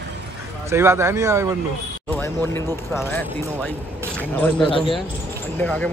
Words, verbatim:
सही बात है नहीं भाई बन्नू। तो भाई मॉर्निंग वॉक पे आ गए तीनों भाई, अंडे खा के